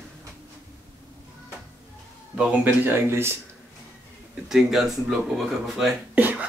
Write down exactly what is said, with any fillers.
Warum bin ich eigentlich den ganzen Block oberkörperfrei?